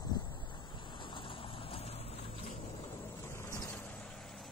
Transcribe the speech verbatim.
(no speech)